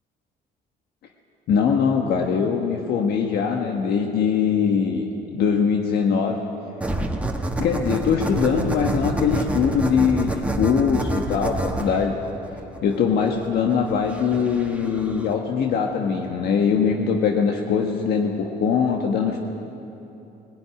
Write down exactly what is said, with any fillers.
Não, não, cara, eu me formei já, né, desde dois mil e dezenove. Quer dizer, estou estudando, mas não aquele estudo de curso e tal, faculdade. Eu estou mais estudando na vibe autodidata mesmo, né? Eu mesmo estou pegando as coisas, lendo por conta, dando